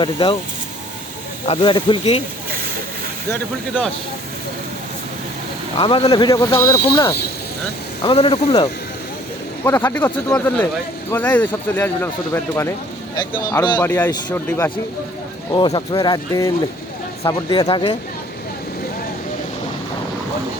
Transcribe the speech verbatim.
দাও আর দু একটা ফুলকি দু একটা ফুলকি দশ আমার জন্য ভিডিও করতে আমাদের কম না হ্যাঁ আমাদের একটু কম দাও কত খাটি করছো তোমার জন্য তোমার এই সব চলে আসবে না ছোটো ভাইয়ের দোকানে একদম আরমবাড়িয়া ঈশ্বর দিবাসী ও সবসময় রাত দিন সাপোর্ট দিয়ে থাকে